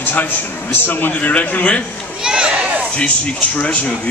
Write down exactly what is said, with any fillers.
With someone to be reckoned with? Yes! Do you seek treasure?